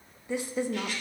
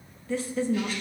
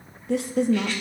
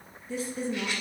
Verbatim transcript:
This is not